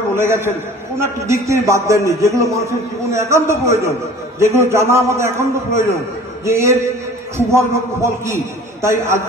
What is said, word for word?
বলে গেছেন কোন একটা দিক তিনি বাদ দেননি, যেগুলো মানুষের জীবনে একান্ত প্রয়োজন, যেগুলো জানা আমাদের একান্ত প্রয়োজন যে এর সুফল বা কুফল কি। তাই